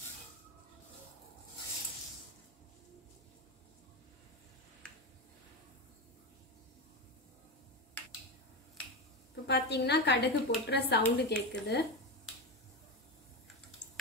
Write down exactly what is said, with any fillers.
இப்போ பாத்தீங்கன்னா கடுகு போட்டுற சவுண்ட் கேக்குது.